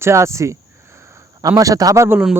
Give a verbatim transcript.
আচ্ছা আছি। আমার সাথে আবার বলুন।